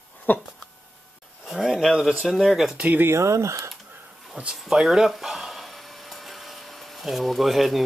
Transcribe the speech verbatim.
Alright, now that it's in there, got the T V on, let's fire it up. And we'll go ahead and